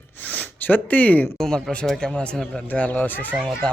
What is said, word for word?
সত্যি তোমার সবাই কেমন আছেন আপনার? আল্লাহর সহমতে